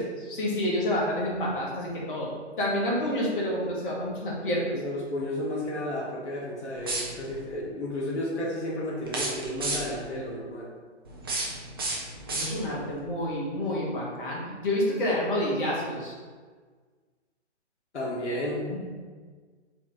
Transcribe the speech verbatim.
Sí, sí, ellos se basan en patadas casi que todo. También a puños, pero pues se basan mucho en las piernas. No, los puños son más que nada la propia defensa de ellos. Casi, eh, incluso ellos casi siempre mantienen los puños más adelante de lo normal. Eso es un arte muy, muy bacán. Yo he visto que dan rodillazos. También.